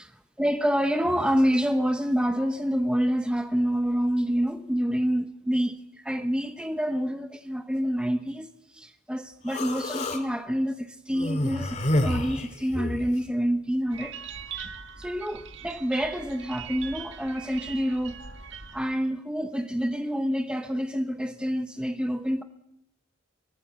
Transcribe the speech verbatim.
Like, uh, you know, uh, major wars and battles in the world has happened all around, you know, during the, I, we think that most of the thing happened in the nineties, but, but most of the thing happened in the sixteen, in the six, early sixteen hundred and the seventeen hundred. So, you know, like, where does it happen? You know, uh, Central Europe, and who, with, within whom, like, Catholics and Protestants, like, European